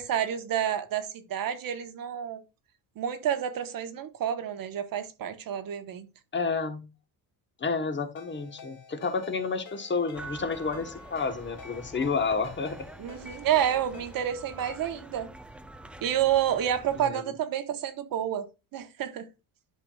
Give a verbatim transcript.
aniversários da, da cidade, eles não... Muitas atrações não cobram, né? Já faz parte lá do evento. É, é exatamente. Porque acaba atraindo mais pessoas, né? Justamente igual nesse caso, né? Pra você ir lá, ó. É, eu me interessei mais ainda. E, o, e a propaganda também tá sendo boa.